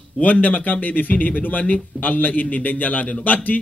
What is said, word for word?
wondema kamɓe ɓe fini heɓe ɗumanni Allah inni nden ñalade no ɓatti